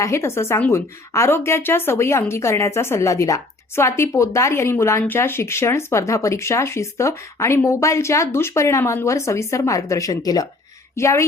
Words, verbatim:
आहेत असं सांगून आरोग्याच्या सवयी अंगीकारण्याचा सल्ला दिला. स्वाती पोद्दार यांनी मुलांच्या शिक्षण, स्पर्धा परीक्षा, शिस्त आणि मोबाईलच्या दुष्परिणामांवर सविस्तर मार्गदर्शन केलं. यावेळी